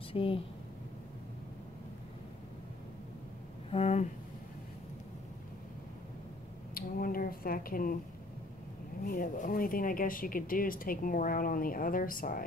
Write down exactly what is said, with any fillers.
See, um, I wonder if that can, I mean, the only thing I guess you could do is take more out on the other side.